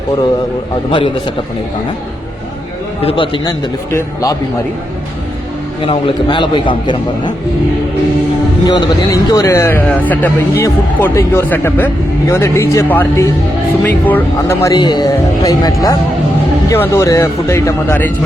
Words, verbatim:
ஒரு அது மாதிரி வந்து செட்டப் பண்ணியிருக்காங்க. இது பார்த்தீங்கன்னா இந்த லிஃப்ட்டு லாபி மாதிரி. இங்கே நான் உங்களுக்கு மேலே போய் காமிக்கிறேன் பாருங்கள். இங்கே வந்து பார்த்தீங்கன்னா இங்கே ஒரு செட்டப், இங்கேயும் ஃபுட் கோர்ட்டு, இங்கே ஒரு செட்டப்பு. இங்கே வந்து டிஜே பார்ட்டி, ஸ்விம்மிங் பூல் அந்த மாதிரி கிளைமேட்டில் இங்கே வந்து ஒரு ஃபுட் ஐட்டம் வந்து அரேஞ்ச்